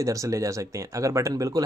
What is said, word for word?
इधर से ले जा सकते हैं। अगर बटन बिल्कुल